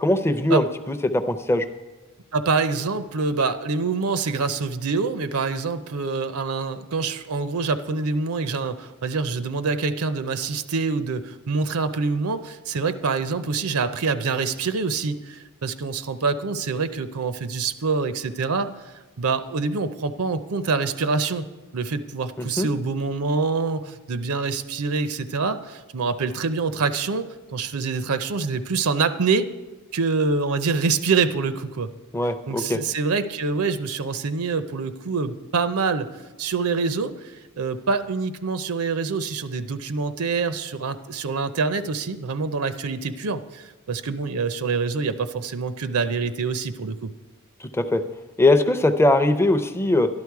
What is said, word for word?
Comment c'est venu un Bah petit peu cet apprentissage? Bah, par exemple, heu, bah, les mouvements, c'est grâce aux vidéos, mais par exemple, heu, à l'in quand je en gros, j'apprenais des mouvements et que j'ai un on va dire, je demandais à quelqu'un de m'assister ou de montrer un peu les mouvements, c'est vrai que, par exemple, aussi, j'ai appris à bien respirer aussi. Parce qu'on se rend pas compte, c'est vrai que quand on fait du sport et cetera, bah, au début, on prend pas en compte la respiration. Le fait de pouvoir Mmh pousser au mh. bon moment, de bien respirer et cetera. Je me rappelle très bien aux tractions, quand je faisais des tractions, j'étais plus en apnée que, on va dire, respirer pour le coup, quoi. Ouais, Donc OK. c'est c'est vrai que, ouais, je me suis renseigné, heu, pour le coup, heu, pas mal sur les réseaux, heu, pas uniquement sur les réseaux, aussi sur des documentaires, sur int sur l'internet aussi, vraiment dans l'actualité pure. Parce que bon, il y a sur les réseaux, il y a pas forcément que de la vérité aussi, pour le coup. Tout à fait et est-ce que ça t'est arrivé aussi, heu